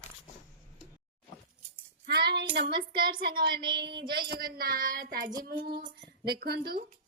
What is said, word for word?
हाय नमस्कार सांगवाने जय जगन्नाथ। आज मु देखंतु